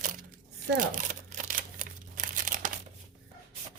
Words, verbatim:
So,